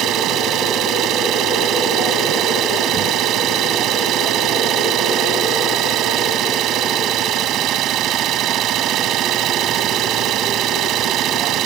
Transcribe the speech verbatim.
(no speech)